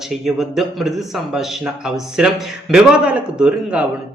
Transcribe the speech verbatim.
చేయవద్దు. మృదు సంభాషణ అవసరం. వివాదాలకు దూరంగా ఉంటే